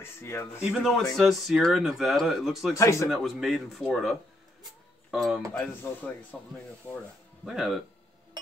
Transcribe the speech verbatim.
Yeah, even though it thing. says Sierra Nevada, it looks like Tyson. something that was made in Florida. Um, Why does it look like it's something made in Florida? Look at it.